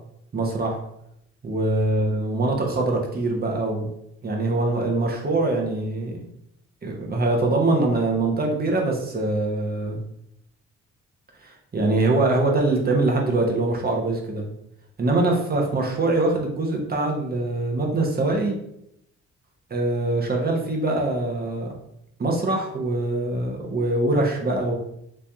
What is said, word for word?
مسرح و- ومناطق خضراء كتير بقى و... يعني هو المشروع يعني هيتضمن منطقة كبيرة، بس آه، يعني هو هو ده اللي اتعمل لحد دلوقتي، اللي هو مشروع عربيز كده. انما انا في في مشروعي واخد الجزء بتاع مبنى السواقي، آه، شغال فيه بقى مسرح و- وورش بقى